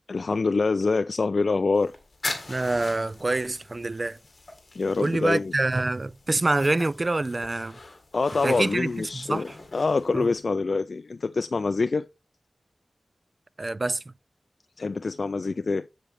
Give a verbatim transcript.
الحمد لله. ازيك يا صاحبي؟ ايه الاخبار؟ انا كويس الحمد لله. يا قول رب لي بقى انت، دايما. بتسمع اغاني وكده ولا؟ اه طبعا، اكيد يعني مين بتسمع مش. صح؟ اه كله اه. بيسمع دلوقتي. انت بتسمع مزيكا؟ آه، بسمع. تحب تسمع مزيكة ايه؟